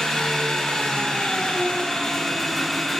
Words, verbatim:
(no speech)